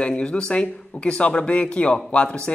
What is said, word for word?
N dos cem, o que sobra bem aqui, ó, quatrocentos